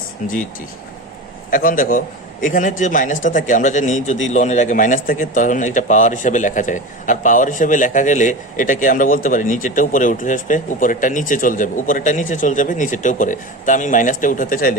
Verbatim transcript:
GT. এখন দেখো এখানে যে মাইনাসটা থাকে, আমরা জানি যদি লনের আগে মাইনাস থাকে তখন এটা পাওয়ার হিসাবে লেখা যায়, আর পাওয়ার হিসাবে লেখা গেলে এটাকে আমরা বলতে পারি নিচেরটা উপরে উঠে আসবে, উপরেরটা নিচে চলে যাবে, উপরেরটা নিচে চলে যাবে, নিচেরটা উপরে। তা আমি মাইনাসটা উঠাতে চাইলে